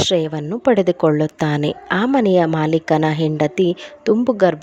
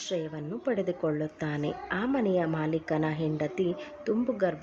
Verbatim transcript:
ಶ್ರೇಯವನ್ನು ಪಡೆದುಕೊಳ್ಳುತ್ತಾನೆ. ಆ ಮನೆಯ ಮಾಲೀಕನ ಹೆಂಡತಿ ತುಂಬು ಗರ್ಭ